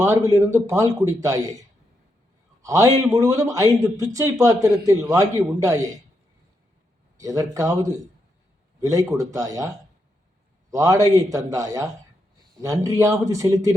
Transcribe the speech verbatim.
மார்பிலிருந்து பால் குடித்தாயே, ஆயுள் முழுவதும் ஐந்து பிச்சை பாத்திரத்தில் வாங்கி உண்டாயே, எதற்காவது விலை கொடுத்தாயா? வாடகை தந்தாயா? நன்றியாவது செலுத்தினாயா?